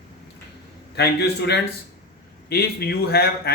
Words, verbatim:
Thank you, students. If you have